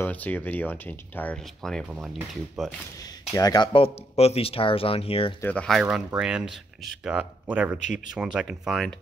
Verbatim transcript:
and see a video on changing tires. There's plenty of them on YouTube, but yeah, I got both both these tires on here. They're the High Run brand. I just got whatever cheapest ones I can find.